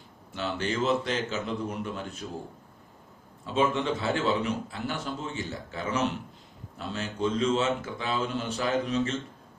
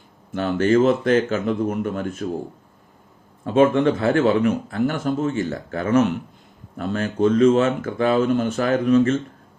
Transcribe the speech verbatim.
നാം ദൈവത്തെ കണ്ടതുകൊണ്ട് മരിച്ചു പോകും. അപ്പോൾ തൻ്റെ ഭാര്യ പറഞ്ഞു, അങ്ങനെ സംഭവിക്കില്ല. കാരണം നമ്മെ കൊല്ലുവാൻ കർത്താവിന് മനസ്സായിരുന്നുവെങ്കിൽ